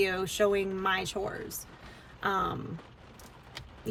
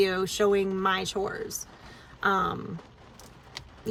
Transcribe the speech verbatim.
video showing my chores. Um,